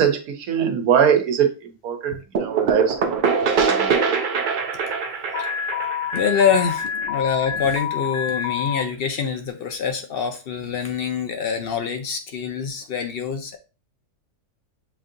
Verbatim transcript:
Education and why is it important in our lives according to you? Well, uh, uh, according to me, education is the process of learning uh, knowledge, skills, values,